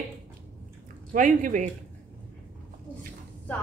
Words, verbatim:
Why you give eight?